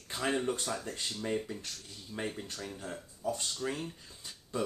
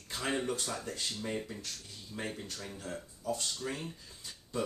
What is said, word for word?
It kind of looks like that she may have been, he may have been training her off screen, but